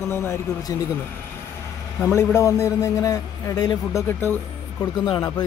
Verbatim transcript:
ായിരിക്കും ചിന്തിക്കുന്നത്. നമ്മളിവിടെ വന്നിരുന്ന് ഇങ്ങനെ ഇടയിൽ ഫുഡൊക്കെ ഇട്ട് കൊടുക്കുന്നതാണ്. അപ്പോൾ